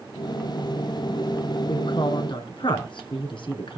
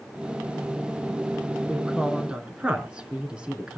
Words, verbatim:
We'll call on Doctor Frost for you to see the